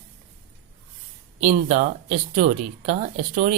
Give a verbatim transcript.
in the story. कहाँ story